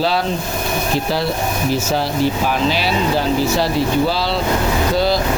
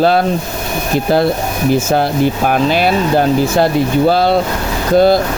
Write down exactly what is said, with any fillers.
Kita bisa dipanen dan bisa dijual ke